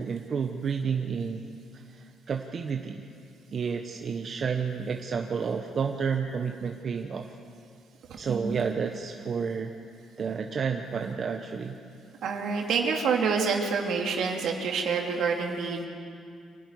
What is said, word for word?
improve breeding in captivity. It's a shining example of long-term commitment paying off. So yeah, that's for the giant panda actually. All right. Thank you for those informations that you shared regarding the